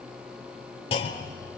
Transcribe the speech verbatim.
(no speech)